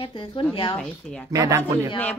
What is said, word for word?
แม่ตื่นคนเดียวแม่ดังคนเดียว